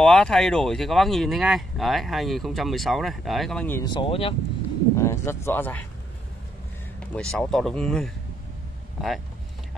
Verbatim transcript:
Có thay đổi thì các bác nhìn thấy ngay. Đấy, hai nghìn không trăm mười sáu này. Đấy, các bác nhìn số nhá. Đấy, rất rõ ràng. mười sáu to đúng. Đấy.